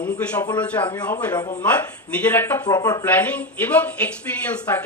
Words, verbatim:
অমুকে সফল হয়েছে আমিও হব এরকম নয়, নিজের একটা প্রপার প্ল্যানিং এবং এক্সপিরিয়েন্স থাকে